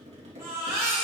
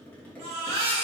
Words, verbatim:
(no speech)